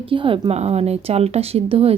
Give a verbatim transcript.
কি হয় মানে চালটা সিদ্ধ হয়ে